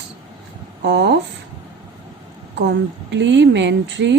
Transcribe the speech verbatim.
of complementary